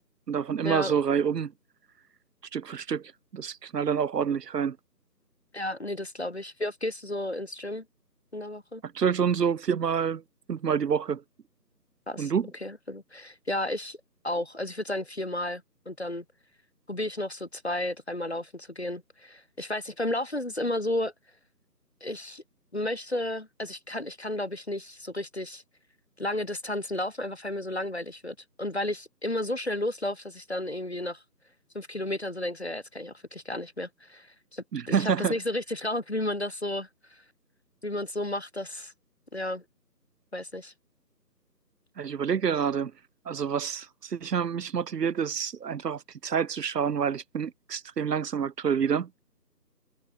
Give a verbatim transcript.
Und davon immer Ja. so reihum, Stück für Stück. Das knallt dann auch ordentlich rein. Ja, ne, das glaube ich. Wie oft gehst du so ins Gym in der Woche? Aktuell schon so viermal, fünfmal die Woche. Und Krass, du? okay. Also, ja, ich auch. Also, ich würde sagen viermal und dann probiere ich noch so zwei, dreimal laufen zu gehen. Ich weiß nicht, beim Laufen ist es immer so, ich möchte also, ich kann ich kann, glaube ich, nicht so richtig lange Distanzen laufen, einfach weil mir so langweilig wird. Und weil ich immer so schnell loslaufe, dass ich dann irgendwie nach fünf Kilometern so denke, so: „Ja, jetzt kann ich auch wirklich gar nicht mehr.“ Ich habe ich habe das nicht so richtig raus, wie man das so wie man's so macht, dass ja, weiß nicht. Ja, ich überlege gerade. Also was sicher mich motiviert, ist einfach auf die Zeit zu schauen, weil ich bin extrem langsam aktuell wieder.